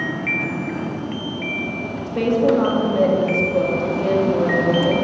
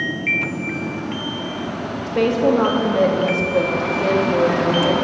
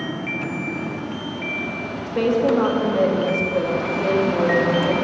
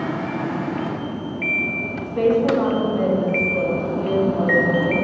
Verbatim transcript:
Space will not permit us to build, live, work, or live